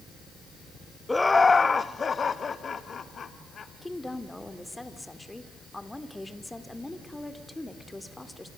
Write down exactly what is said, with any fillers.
King Domno in the seventh century on one occasion sent a many-colored tunic to his foster